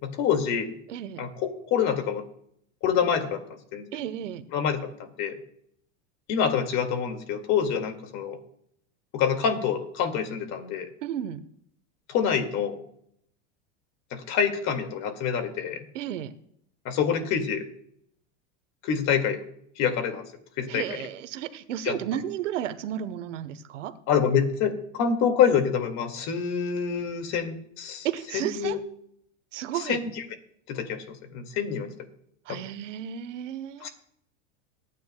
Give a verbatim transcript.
ま、当時、ええええ。あの、ココロナとかもコロナ前とかだったんです、全然。ええええ。コロナ前とかだったんで、今は多分違うと思うんですけど、当時はなんかその、僕あの関東関東に住んでたんで、うん。都内のなんか体育館みたいなとこに集められて、ええ。あ、そこでクイズクイズ大会開かれたんすよ。クイズ大会へえ、それ、予選ってや何人ぐらい集まるものなんですか？あ、でもめっちゃ関東会場で多分、ま、数千、え、数千？せんにんすごい。せんにんは行ってた気がしますね。うん、せんにんは行ってた、多分。へえ。